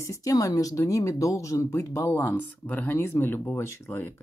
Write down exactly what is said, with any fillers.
Система, между ними должен быть баланс в организме любого человека.